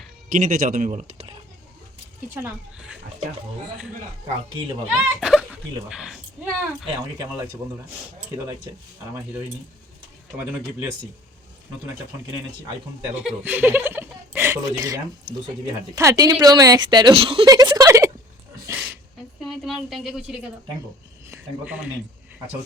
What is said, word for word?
কি নিতে চাও তুমি বলো? তো কিছু না। আচ্ছা হো কাও কি নেবা? কি নেবা? না এই আমাকে কেমন লাগছে বন্ধুরা? খিদে লাগছে আর আমার হিরোইনি তোমার জন্য গিফট নিয়েছি। নতুন একটা ফোন কিনে এনেছি, আইফোন তেরো প্রো, ষোলো জিবি র্যাম, দুশো GB hard disk. Thirteen pro max, তেরো প্রো ম্যাক্স করে। আজকে আমি তোমার ট্যাঙ্কে গুছিয়ে রেখে দাও। ট্যাঙ্কো ট্যাঙ্কো তো আমার নেই। আচ্ছা